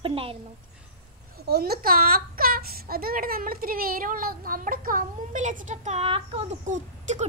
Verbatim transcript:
ഉണ്ടായിരുന്നു. ഒന്ന് കാക്ക അത് ഇവിടെ നമ്മളിത്തിരി വേരുള്ള നമ്മുടെ കമ്മുമ്പിൽ വെച്ചിട്ട് കാക്ക ഒന്ന് കുത്തി